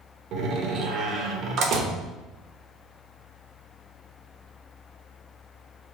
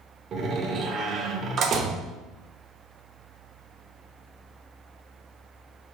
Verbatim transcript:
(no speech)